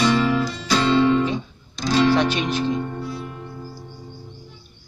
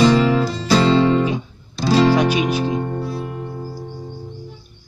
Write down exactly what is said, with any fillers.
sa change key.